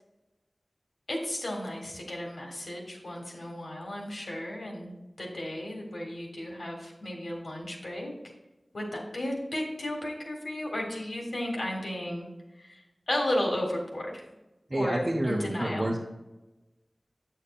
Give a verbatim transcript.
It's still nice to get a message once in a while, I'm sure, in the day where you do have maybe a lunch break. Would that be a big deal breaker for you, or do you think I'm being a little overboard Hey, I or think in your your denial? words